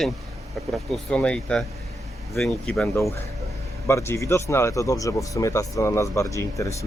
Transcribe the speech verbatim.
akurat w tą stronę i te wyniki będą bardziej widoczne, ale to dobrze, bo w sumie ta strona nas bardziej interesuje.